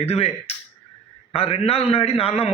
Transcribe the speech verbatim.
இதுவே நான் ரெண்டு நாள் முன்னாடி நான் தான்